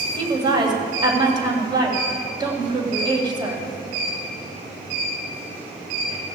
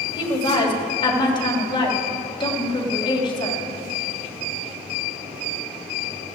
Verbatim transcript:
People's eyes, at my time of life, don't improve with age, sir.